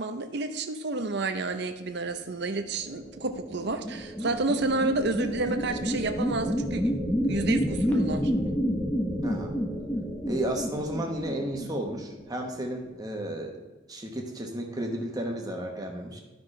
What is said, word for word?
anda iletişim sorunu var yani ekibin arasında. İletişim kopukluğu var. Zaten o senaryoda özür dileme karşı bir şey yapamazdı çünkü yüzde yüz kusurlular. Ha. İyi, aslında o zaman yine en iyisi olmuş. Hem senin e, şirket içerisindeki kredibilitene bir zarar gelmemiş.